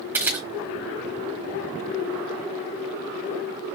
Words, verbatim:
(no speech)